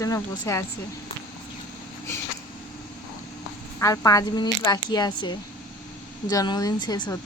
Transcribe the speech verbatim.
জন্য বসে আছে। আর পাঁচ মিনিট বাকি আছে জন্মদিন শেষ হতে।